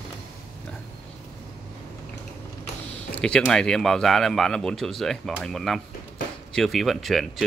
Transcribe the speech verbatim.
Cái chiếc này thì em báo giá là em bán là bốn triệu rưỡi, bảo hành một năm, chưa phí vận chuyển, chưa